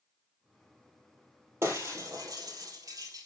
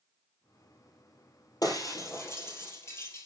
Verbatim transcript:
(no speech)